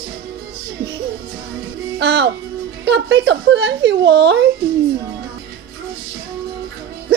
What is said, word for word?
อ้าวกลับไปกับเพื่อนสิโว้ย